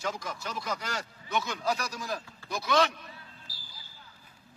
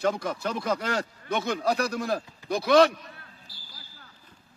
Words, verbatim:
Çabuk kalk, çabuk kalk. Evet. Dokun, at adımını. Dokun.